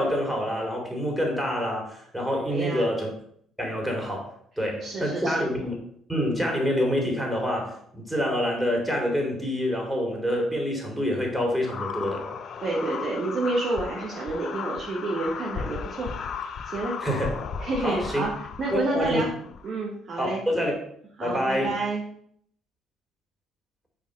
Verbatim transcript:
更好啦，然后屏幕更大啦，然后音那个整感要更好。对，是那是是，家里面，嗯，家里面流媒体看的话，自然而然的价格更低，然后我们的便利程度也会高非常的多的。对对对，你这么一说，我还是想着哪天我去电影院看看也不错。行嘞，可好，以，好，行，那回头再聊。那欢迎，嗯，好好，都嘞，在聊，拜好，拜拜。拜。